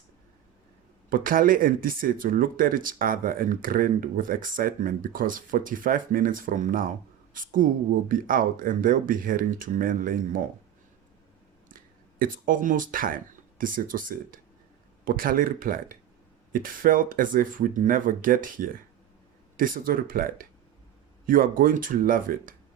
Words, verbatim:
Botlhale and Tisetso looked at each other and grinned with excitement because forty-five minutes from now, school will be out and they'll be heading to Man Lane Mall. It's almost time, Tisetso said. Botlhale replied, it felt as if we'd never get here. Tisetso replied, you are going to love it.